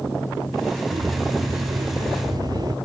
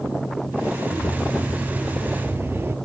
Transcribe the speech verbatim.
(no speech)